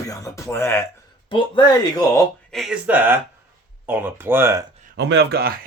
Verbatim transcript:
be on a plate. But there you go. It is there on a plate. And we have got a